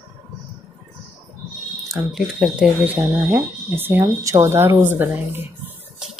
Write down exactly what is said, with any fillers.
Complete करते हुए जाना है। ऐसे हम चौदह रोज़ बनाएंगे, ठीक